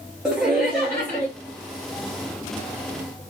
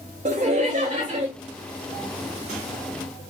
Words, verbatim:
(no speech)